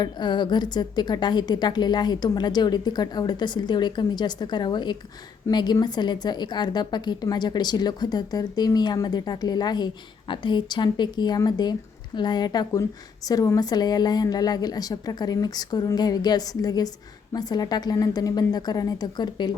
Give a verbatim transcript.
घरचं तिखट आहे ते टाकलेलं आहे. तुम्हाला जेवढे तिखट आवडत असेल तेवढे कमी जास्त करावं. एक मॅगी मसाल्याचं एक अर्धा पाकिट माझ्याकडे शिल्लक होतं तर ते मी यामध्ये टाकलेलं आहे. आता हे छानपैकी यामध्ये लाह्या टाकून सर्व मसाला या लाह्यांना लागेल अशा प्रकारे मिक्स करून घ्यावे. गॅस लगेच मसाला टाकल्यानंतर बंद करा नाही तर करपेल.